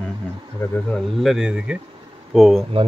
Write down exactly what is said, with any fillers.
അത്യാവശ്യം നല്ല രീതിക്ക് പോകും.